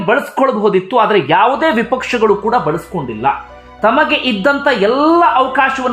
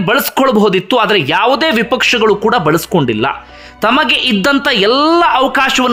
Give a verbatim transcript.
ಬಳಸ್ಕೊಳ್ಬಹುದಿತ್ತು, ಆದರೆ ಯಾವುದೇ ವಿಪಕ್ಷಗಳು ಕೂಡ ಬಳಸ್ಕೊಂಡಿಲ್ಲ. ತಮಗೆ ಇದ್ದಂಥ ಎಲ್ಲ ಅವಕಾಶವನ್ನು